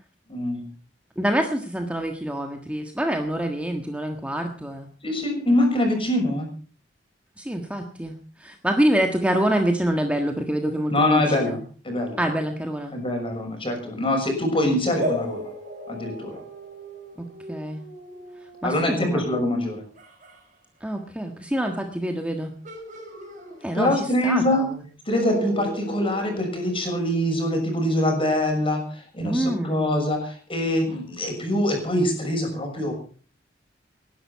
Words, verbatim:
Mh. Da me son sessantanove chilometri, s vabbè un ora e venti, un ora e un quarto, eh. Sì, sì, in macchina vicino, eh. Sì, infatti. Ma quindi mi hai detto che Arona invece non è bello perché vedo che è molto No, no, è bella, turistica. è Ah, è bella. bella anche È Arona? bella Roma, certo. No, se tu puoi iniziare con la Roma, addirittura. Okay. Ma Arona è sempre sulla scusa Lago Maggiore. Ah, okay, oc sì, no, infatti vedo, vedo. Eh, no, Però ci sta Stresa cavolo. Stresa è più particolare perché lì ci sono le isole, tipo l'isola Bella e non so Mh. cosa, e è più e poi Stresa proprio